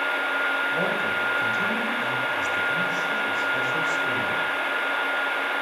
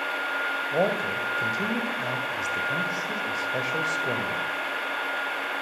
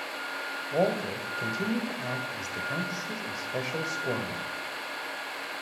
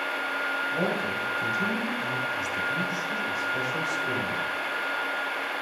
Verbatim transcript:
Walter continued to act as the Beast's special scrivener.